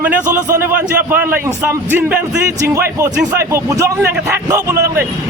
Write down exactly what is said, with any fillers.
Mình nên solo solo van chia van là in sam jin ben si ching wai po ching sai po bu dong nang ka thak to bu lang dei